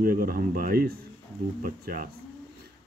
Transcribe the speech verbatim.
अगर हम बाईस दो पचास